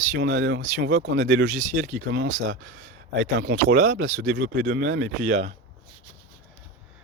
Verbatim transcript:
Si on, a, si on voit qu'on a des logiciels qui commencent à, à être incontrôlables, à se développer d'eux-mêmes et puis à,